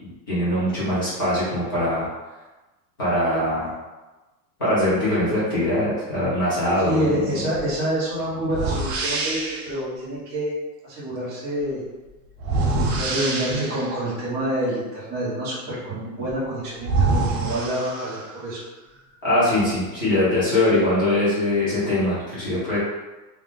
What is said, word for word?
tienen mucho más espacio como para, para, para hacer diferentes actividades, un Sí, asado. eh, esa, esa es una muy buena solución, de hecho, pero tienen que asegurarse, valga la redundancia, con, con el tema del internet, de una súper con- buena conexión a internet, que no valga la pena pagar por eso. Ah, sí, sí, sí, ya, ya estoy averiguando ese, ese tema, inclusive pues